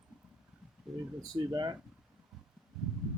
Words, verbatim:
You can see that.